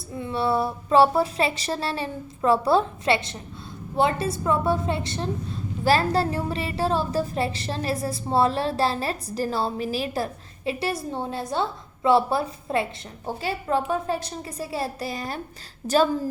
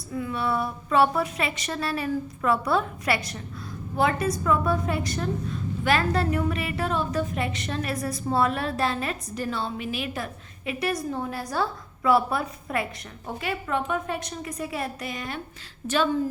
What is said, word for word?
uh, proper fraction and improper fraction. What is proper fraction? When the numerator of the fraction is smaller than its denominator, it is known as a proper fraction. Okay, proper fraction किसे कहते हैं? जब